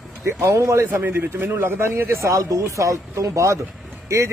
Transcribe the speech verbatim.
ਤੇ ਆਉਣ ਵਾਲੇ ਸਮੇਂ ਦੇ ਵਿੱਚ ਮੈਨੂੰ ਲੱਗਦਾ ਨਹੀਂ ਹੈ ਕਿ ਸਾਲ ਦੋ ਸਾਲ ਤੋਂ ਬਾਅਦ ਇਹ